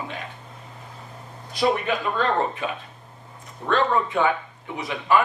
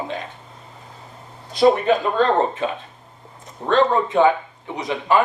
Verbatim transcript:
on that. So we got the railroad cut. The railroad cut, it was an